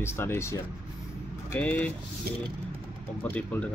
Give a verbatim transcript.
installation. Oke, ini kompatibel dengan